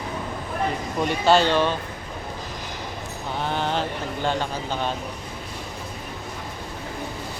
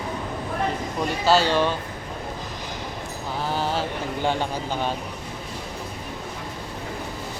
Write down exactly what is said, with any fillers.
Dito ulit tayo. At naglalakad-lakad.